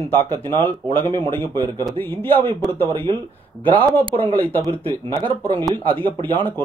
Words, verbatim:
தாக்கத்தினால் உலகமே முடங்கி போயிருக்கிறது. இந்தியாவை பொறுத்தவரையில் கிராமப்புறங்களை தவிர்த்து நகர்ப்புறங்களில் அதிகப்படியான